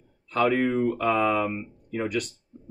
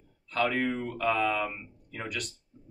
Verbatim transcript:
how to, um, you know, just